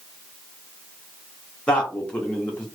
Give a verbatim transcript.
That will put him in the